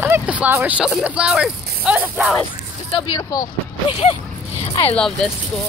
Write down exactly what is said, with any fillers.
I like the flowers. Show them the flowers. Oh, the flowers. They're so beautiful. I love this school.